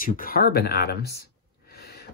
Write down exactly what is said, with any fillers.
two carbon atoms,